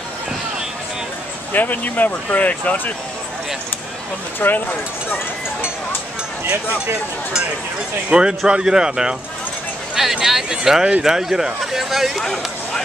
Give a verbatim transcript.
Kevin, you remember Craig, don't you? Yeah. From the trailer? You have to be careful with Craig. Everything. Go ahead and try to get out now. Oh, now, now, you, now you get out.